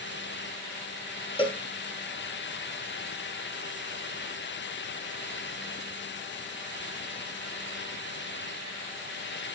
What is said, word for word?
(no speech)